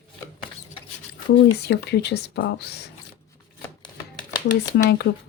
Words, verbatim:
Who is your future spouse? Who is my group